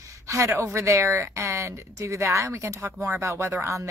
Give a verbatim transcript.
head over there and do that. And we can talk more about whether on